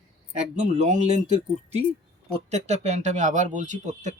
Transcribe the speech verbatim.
একদম লং লেন্থের কুর্তি। প্রত্যেকটা প্যান্ট আমি আবার বলছি প্রত্যেকটা